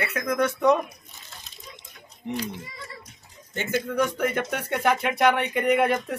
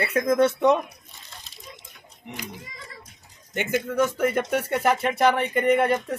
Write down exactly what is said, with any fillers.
देख सकते हो दोस्तों, देख सकते हो दोस्तों, जब तक इसके साथ छेड़छाड़ नहीं करिएगा, जब तक